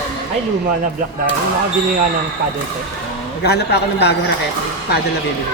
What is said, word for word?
Ay, luma na black dahil. Nakabili nga ng paddle set. Maghanap pa ako ng bagong racket. Paddle na bibili.